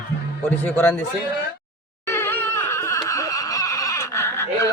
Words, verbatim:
পরিচয় করান দিছি।